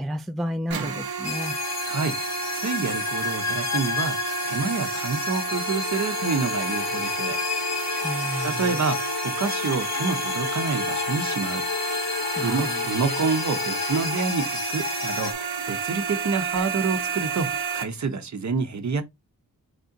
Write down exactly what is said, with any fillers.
減らす場合などですね。はい、ついアルコールを減らすには手間や環境を工夫するというのが有効です。例えばお菓子を手の届かない場所にしまう、リモ、リモコンを別の部屋に置くなど物理的なハードルを作ると回数が自然に減りや